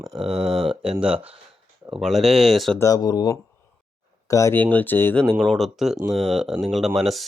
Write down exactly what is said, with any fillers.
എന്താ വളരെ ശ്രദ്ധാപൂർവം കാര്യങ്ങൾ ചെയ്ത് നിങ്ങളോടൊത്ത് നിങ്ങളുടെ മനസ്സ്